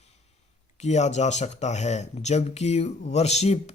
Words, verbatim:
किया जा सकता है, जबकि वर्षीप